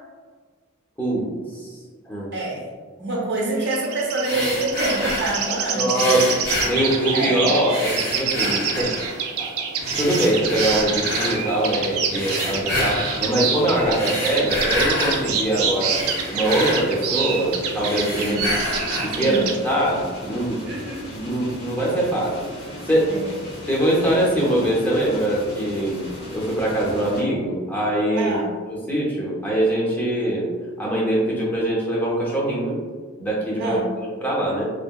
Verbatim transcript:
Putz. Hum. É, uma coisa que essa pessoa deveria ter perguntado antes. Nossa, o, o pior é que, tipo assim, tudo bem, pegar um bicho e tal, né? E, mas como é uma casa séria, eu não conseguia agora uma outra pessoa, talvez que queira estar, não, não, não vai ser fácil. Você, teve uma história assim uma vez, você lembra que eu fui pra casa de um amigo, aí no sítio, aí a gente, a mãe dele pediu pra gente levar um cachorrinho daqui de pra, pra lá, né?